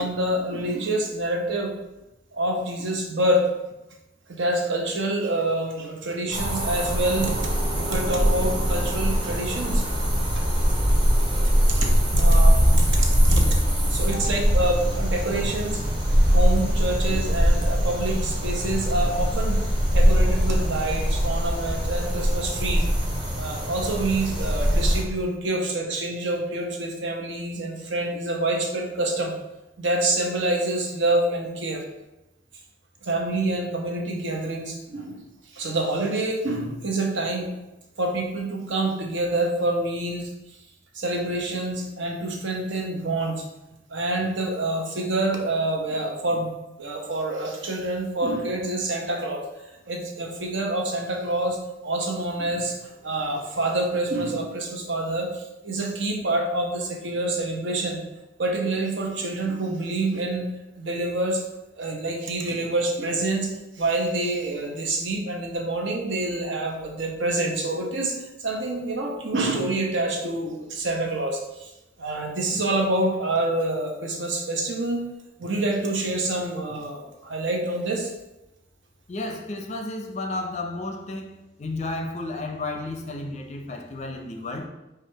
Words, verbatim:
on the religious narrative of Jesus' birth. It has cultural um, traditions as well. If I talk about cultural traditions, um, so it's like uh, decorations, home, churches, and uh, public spaces are often decorated with lights, ornaments, and Christmas trees. Uh, also, we uh, distribute gifts, exchange of gifts with families and friends is a widespread custom that symbolizes love and care, family and community gatherings. So the holiday is a time for people to come together for meals, celebrations, and to strengthen bonds. And the uh, figure uh, where- for uh, for uh, children, for kids, is Santa Claus. It's a figure of Santa Claus, also known as uh, Father Christmas or Christmas Father, is a key part of the secular celebration, particularly for children who believe in delivers uh, like he delivers presents while they uh, they sleep, and in the morning they'll have their presents. So it is something, you know, cute story attached to Santa Claus. Uh, this is all about our uh, Christmas festival. Would you like to share some uh, highlight on this? Yes, Christmas is one of the most enjoyable and widely celebrated festival in the world.